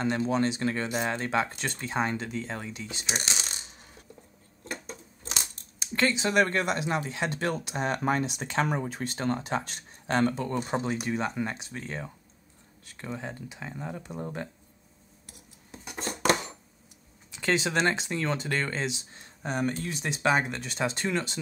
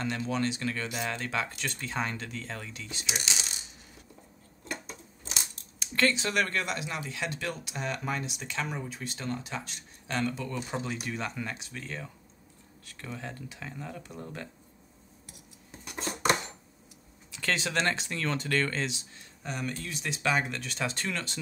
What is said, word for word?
and then one is going to go there at the back, just behind the L E D strip. Okay, so there we go, that is now the head built, uh, minus the camera, which we've still not attached, um, but we'll probably do that in the next video. Just go ahead and tighten that up a little bit. Okay, so the next thing you want to do is um, use this bag that just has two nuts and